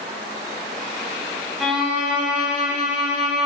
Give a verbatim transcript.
(no speech)